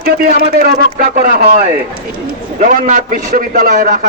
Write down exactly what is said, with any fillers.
যদি আমাদের অবজ্ঞা করা হয়, জগন্নাথ বিশ্ববিদ্যালয়ে রাখা